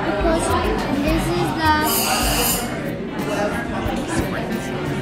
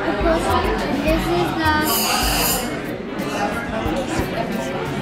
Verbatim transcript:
This is the